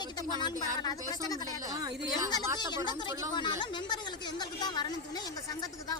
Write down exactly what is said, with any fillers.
கிட்ட போனாலும் அது பிரச்சனை கிடையாது. எங்களுக்கு எந்த துறைக்கு போனாலும் மெம்பர்களுக்கு எங்களுக்கு தான் வரணும், எங்க சங்கத்துக்கு தான்